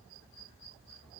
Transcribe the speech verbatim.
(no speech)